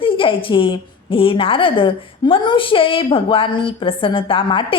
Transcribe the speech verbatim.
થઈ જાય છે. હે નારદ, મનુષ્યએ ભગવાનની પ્રસન્નતા માટે